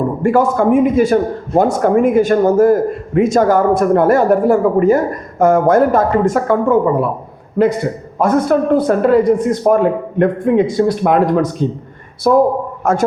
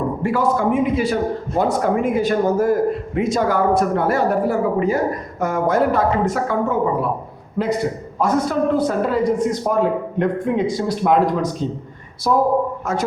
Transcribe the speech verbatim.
Because communication once communication வந்து reach ஆக ஆரம்பித்ததுனாலே அந்த இடத்துல இருக்கக்கூடிய வயலண்ட் ஆக்டிவிட்டீஸை கண்ட்ரோல் பண்ணலாம். Next, assistant to central agencies for left wing extremist management scheme. So ஆக்சுவலாக